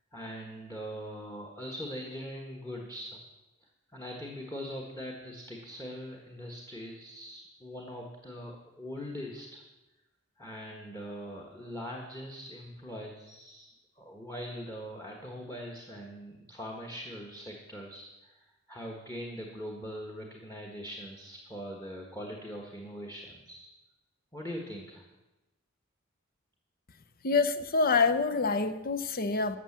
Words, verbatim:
and uh, also the engineering goods. And I think because of that, this textile industry is one of the oldest and uh, largest employees, uh, while the automobiles and pharmaceutical sectors have gained the global recognitions for the quality of innovations. What do you think? Yes, so I would like to say